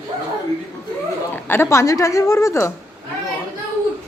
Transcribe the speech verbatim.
একটা পাঞ্জাবি টাঞ্জাবি পরবে তো?